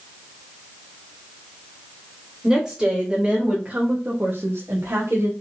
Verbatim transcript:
Next day, the men would come with the horses and pack it in